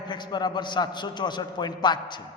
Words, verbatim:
F x બરાબર સાતસો ચોસઠ પોઈન્ટ પાંચ છે।